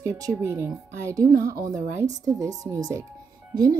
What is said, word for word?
Scripture reading. I do not own the rights to this music. Genesis